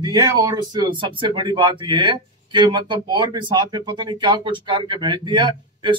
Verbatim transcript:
दिए। और उस सबसे बड़ी बात ये कि मतलब और भी साथ में पता नहीं क्या कुछ करके भेज दिया।